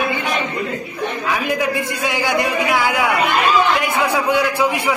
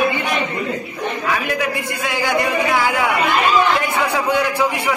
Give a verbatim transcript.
हामीले त बिर्सिसकेका थियौँ किन आज तेइस वर्ष पुगेर चौबिस वर्ष